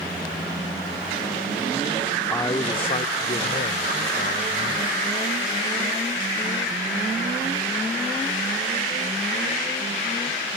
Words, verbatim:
I was a sight to behold.